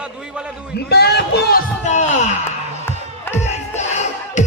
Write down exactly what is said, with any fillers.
দুই বলে দুই।